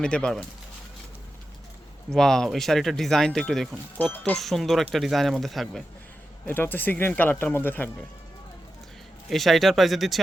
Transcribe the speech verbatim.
নিতে পারবেন। ওয়াও, এই শাড়িটার ডিজাইনটা একটু দেখুন, কত সুন্দর একটা ডিজাইনের মধ্যে থাকবে। এটা হচ্ছে সি গ্রিন কালারটার মধ্যে থাকবে। এই শাড়িটার প্রাইস দিচ্ছে